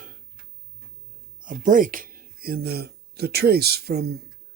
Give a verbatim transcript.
a break in the, the trace from